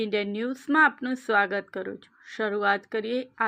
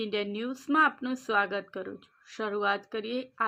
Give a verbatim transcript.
Indian ન્યૂઝમાં આપનું સ્વાગત કરું છું। શરૂઆત કરીએ